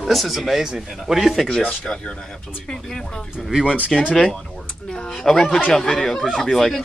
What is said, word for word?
This is amazing. What do you think of this? Just got here and I have to leave Monday morning. Have you went skiing today? No. I won't put you on video because you'll be like,